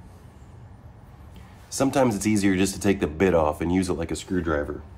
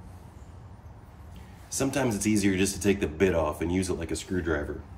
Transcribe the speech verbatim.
Sometimes it's easier just to take the bit off and use it like a screwdriver.